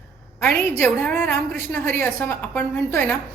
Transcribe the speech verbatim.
आणि जेवढ्या वेळा रामकृष्ण हरी असं आपण म्हणतोय ना,